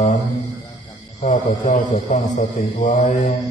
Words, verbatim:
ข้าพเจ้าจะตั้งสติไว้